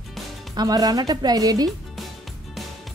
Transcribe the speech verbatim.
আমার রান্নাটা প্রায় রেডি।